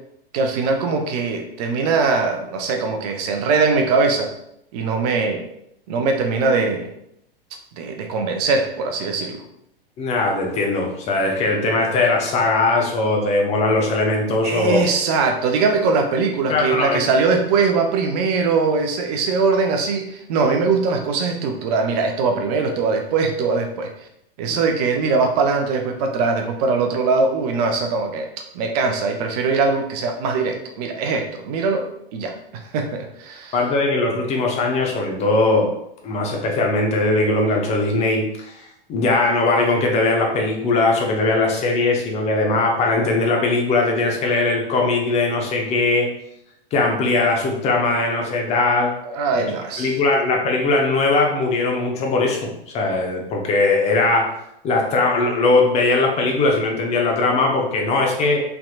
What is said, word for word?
que al final como que termina, no sé, como que se enreda en mi cabeza y no me, no me termina de, de, de convencer, por así decirlo. Nada, te entiendo. O sea, es que el tema este de las sagas o te molan los elementos o... Exacto, dígame con las películas, que Claro, la no, que es- salió después va primero, ese, ese orden así. No, a mí me gustan las cosas estructuradas. Mira, esto va primero, esto va después, esto va después. Eso de que, mira, vas para adelante, después para atrás, después para el otro lado, uy, no, eso como que me cansa y prefiero ir a algo que sea más directo. Mira, es esto, míralo y ya. Aparte de que en los últimos años, sobre todo, más especialmente desde que lo enganchó Disney, ya no vale con que te vean las películas o que te vean las series, sino que además para entender la película te tienes que leer el cómic de no sé qué, que amplía la subtrama de no sé tal. Ay, no, Las es- películas, las películas nuevas murieron mucho por eso, o sea, porque era las tramas, luego veían las películas y no entendían la trama porque no, es que